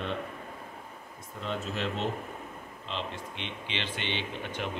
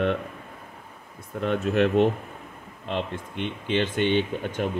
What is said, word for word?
इस तरह जो है वो आप इसकी केयर से एक अच्छा